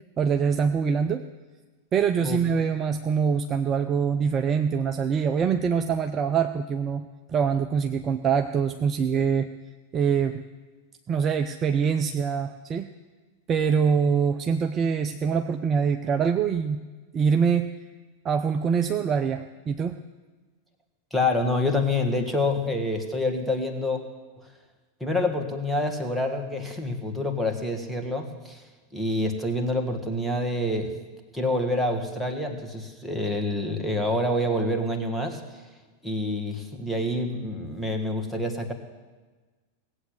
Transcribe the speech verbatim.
ahorita ya se están jubilando, pero yo sí me veo más como buscando algo diferente, una salida. Obviamente no está mal trabajar porque uno trabajando consigue contactos, consigue, eh, no sé, experiencia, ¿sí? Pero siento que si tengo la oportunidad de crear algo y irme a full con eso, lo haría. ¿Y tú? Claro, no, yo también. De hecho, eh, estoy ahorita viendo primero la oportunidad de asegurar que mi futuro, por así decirlo, y estoy viendo la oportunidad de, quiero volver a Australia, entonces el- eh, ahora voy a volver un año más y de ahí me, me gustaría sacar